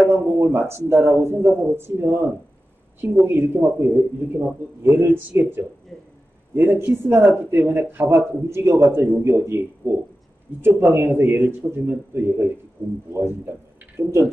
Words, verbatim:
빨간 공을 맞춘다라고 생각하고 치면 흰 공이 이렇게 맞고 이렇게 맞고 얘를 치겠죠. 네. 얘는 키스가 났기 때문에 가봤 움직여봤자 여기 어디에 있고 이쪽 방향에서 얘를 쳐주면 또 얘가 이렇게 공이 모아진단 말이에요. 좀 전